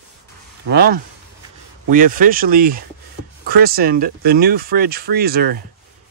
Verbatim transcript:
Well, we officially christened the new fridge freezer